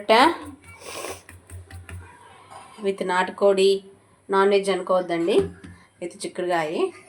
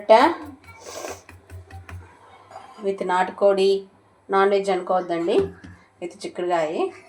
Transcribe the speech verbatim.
With నాటుకోడి, non veg అనుకోవద్దండి, with చిక్కుడుకాయ.